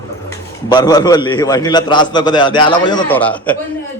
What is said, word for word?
बरोबर बोलली, वहिनीला त्रास नको द्या, द्यायला पाहिजे होता थोडा.